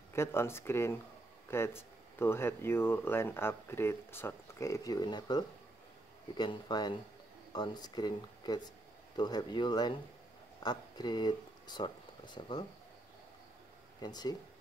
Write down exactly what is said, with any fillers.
Get on screen catch to help you line up great shot. Okay, if you enable, you can find on screen catch to help you line up great shot. For example, you can see